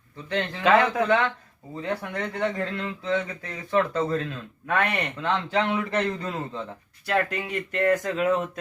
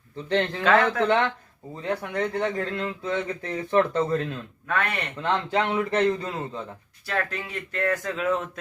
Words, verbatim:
तू tension काय तुला उद्या संध्याकाळी तिला घरी नेऊन तुला ते सोडताव घरी नेऊन नाही पण आमच्या अंगलूट काय येऊ देऊ नव्हतो आता चॅटिंग येते सगळं होतं